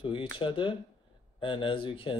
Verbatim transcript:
to each other, and as you can